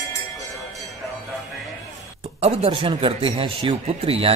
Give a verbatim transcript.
तो अब दर्शन करते हैं शिवपुत्री